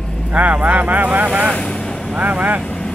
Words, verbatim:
อ่ามามามามามามา